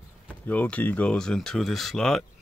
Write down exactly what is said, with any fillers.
Yogi goes into this slot.